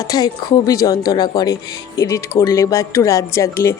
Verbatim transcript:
মাথায় খুবই যন্ত্রণা করে এডিট করলে বা একটু রাত জাগলে।